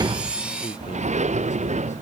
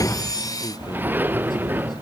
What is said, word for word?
(no speech)